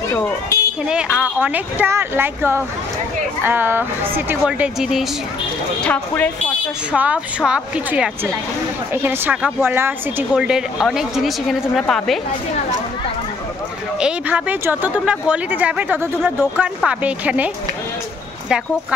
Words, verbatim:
তো এখানে অনেকটা লাইক সিটি গোল্ডের জিনিস, ঠাকুরের ফটো সব সব কিছুই আছে এখানে। শাখা পলা সিটি গোল্ডের অনেক জিনিস এখানে তোমরা পাবে। এইভাবে যত তোমরা গলিতে যাবে তত তোমরা দোকান পাবে এখানে। দেখো